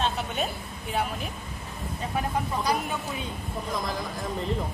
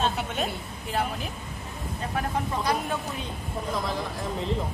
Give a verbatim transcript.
চাহ খাবলৈ হীৰামণিত এখন এখন প্ৰকাণ্ড পুৰি মেলি লওঁ